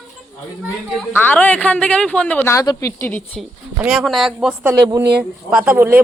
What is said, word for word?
আরো এখান থেকে আমি ফোন দেবো, না তো পিটটি দিচ্ছি। আমি এখন এক বস্তা লেবু নিয়ে পাতাবো।